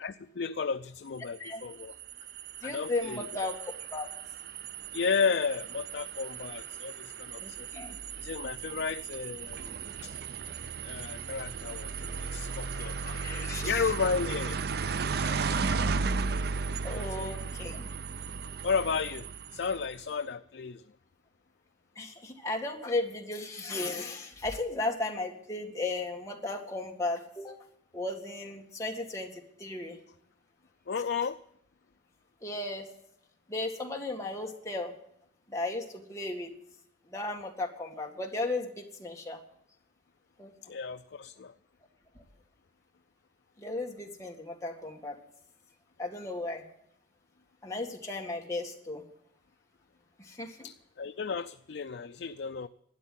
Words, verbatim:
I used to play Call of Duty Mobile before, but Do I you don't play play it. Mortal Kombat? Yeah, Mortal Kombat, all this kind of stuff. Okay. I think my favorite uh, uh, character was uh, Scorpion. Yeah, remind me. Okay. What about you? Sound like someone that plays. I don't play video games. I think last time I played uh, Mortal Kombat was in twenty twenty-three. Mm-mm. Yes, there's somebody in my hostel that I used to play with that Mortal Kombat, but they always beat me, sha. Yeah, of course not. They always beat me in the Mortal Kombat. I don't know why. And I used to try my best to. Uh, you don't know how to play now. You say you don't know.